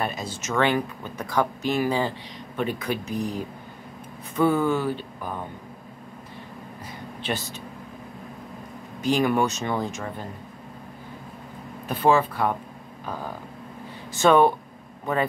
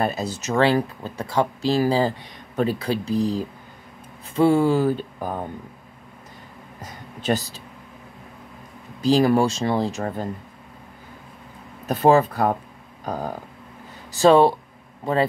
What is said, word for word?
as drink, with the cup being there, but it could be food, um, just being emotionally driven. The Four of Cups. Uh, so, what I